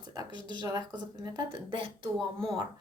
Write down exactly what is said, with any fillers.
Це також дуже легко запам'ятати. Де ту амор.